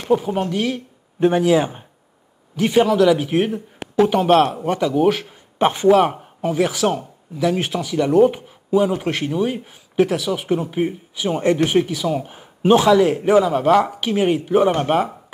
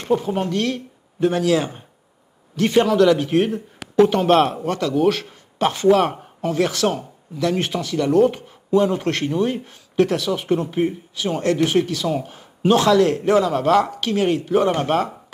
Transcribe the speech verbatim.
proprement dit, de manière différente de l'habitude, haut en bas, droite à gauche, parfois en versant d'un ustensile à l'autre, ou un autre chinouille, de telle sorte que nous puissions être de ceux qui sont Nochale le Olam Haba, qui méritent le Olam Haba,